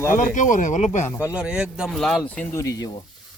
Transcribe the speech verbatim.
Colour કેવો રહે વલ્લભભાઈ આનો? કલર એકદમ લાલ સિંદૂરી જેવો.